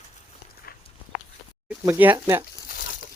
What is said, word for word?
เมื่อกี้เนี่ย